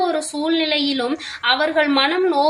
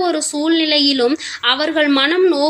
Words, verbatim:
ஒரு சூழ்நிலையிலும் அவர்கள் மனம் நோ